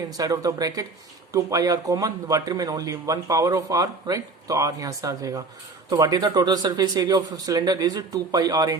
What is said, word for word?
inside of the bracket two pi r common, what remain only one power of r, right? तो r यहाँ से आ जाएगा. तो what is the total surface area of cylinder is two pi r